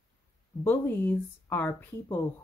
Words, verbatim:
Bullies are people